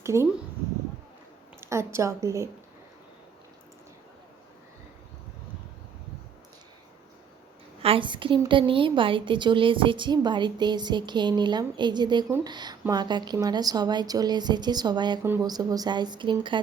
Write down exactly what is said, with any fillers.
cream or chocolate. আইসক্রিমটা নিয়ে বাড়িতে চলে এসেছি। বাড়িতে এসে খেয়ে নিলাম। এই যে দেখুন মা কাকিমারা সবাই চলে এসেছে, সবাই এখন বসে বসে আইসক্রিম খাচ্ছে।